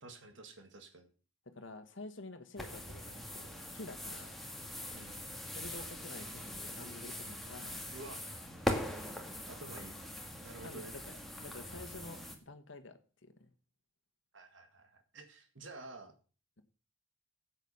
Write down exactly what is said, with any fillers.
確かに確かに確かに。だから最初になんかシェルターとか木が、あの、鳥の国内の並んでる時には、うわ、頭いい。なるほどね。だから、だから最初の段階ではっていうね。はいはいはいはい。え、じゃあ、